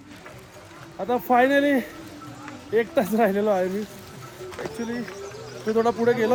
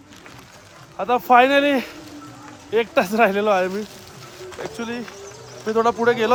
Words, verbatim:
आता फायनली एक तास राहिलेलो आहे मी. ॲक्च्युली मी थोडा पुढे गेलो